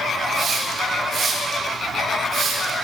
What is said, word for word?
(no speech)